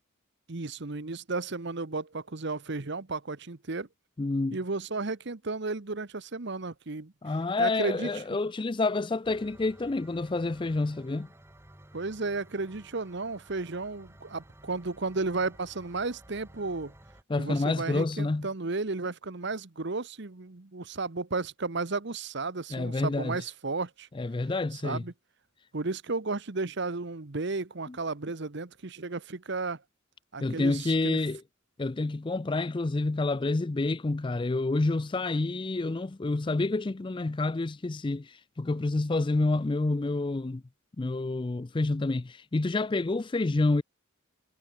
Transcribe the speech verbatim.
Isso, no início da semana eu boto para cozinhar o feijão, um pacote inteiro, e Hum. vou só requentando ele durante a semana, que Ah, é, é, acredite, eu utilizava essa técnica aí também quando eu fazia feijão, sabia? pois é, acredite ou não, o feijão, a- quando, quando ele vai passando mais tempo Vai que ficando você mais vai grosso, né? requentando ele, ele vai ficando mais grosso e o sabor parece ficar mais aguçado, assim, É um sabor mais verdade. forte, É verdade isso aí. sabe? Por isso que eu gosto de deixar um bacon, uma calabresa dentro, que chega, fica Eu tenho aqueles, aquele, que eu tenho que comprar inclusive calabresa e bacon, cara. Eu, hoje eu saí, eu não, eu sabia que eu tinha que ir no mercado e eu esqueci, porque eu preciso fazer meu meu meu meu feijão também. E tu já pegou o feijão